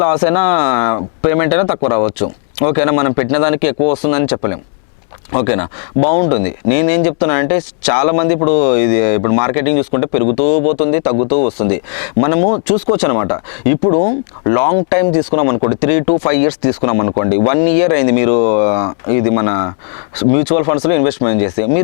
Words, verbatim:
Loss అయినా payment అయినా తక్కువ రావచ్చు, ఓకేనా. మనం పెట్టిన దానికి ఎక్కువ వస్తుందని చెప్పలేం, ఓకేనా. బాగుంటుంది. నేనేం చెప్తున్నానంటే చాలామంది ఇప్పుడు ఇది ఇప్పుడు మార్కెటింగ్ చూసుకుంటే పెరుగుతూ పోతుంది, తగ్గుతూ వస్తుంది. మనము చూసుకోవచ్చు అనమాట. ఇప్పుడు లాంగ్ టైం తీసుకున్నాం అనుకోండి, త్రీ టు ఫైవ్ ఇయర్స్ తీసుకున్నాం అనుకోండి, వన్ ఇయర్ అయింది మీరు ఇది మన మ్యూచువల్ ఫండ్స్లో ఇన్వెస్ట్మెంట్ చేస్తే, మీరు